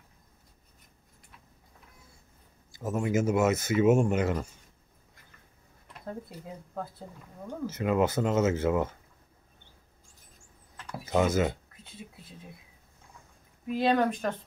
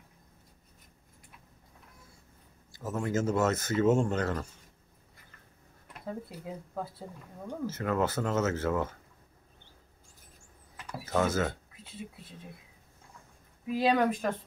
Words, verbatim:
Adamın kendi bahçesi gibi olur mu Melek Hanım? Tabii ki kendi bahçeli gibi olur mu? Şuna baksana ne kadar güzel bak. Küçücük, taze. Küçücük küçücük. Büyüyememişler